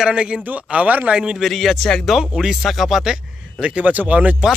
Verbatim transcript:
কারণে কিন্তু আবার নাইন মিনিট বেরিয়ে যাচ্ছে একদম উড়িষ্যা কাপাতে। দেখতে পাচ্ছ পাঁচ